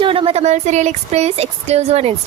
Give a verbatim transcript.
to நம்ம Tamil serial express exclusive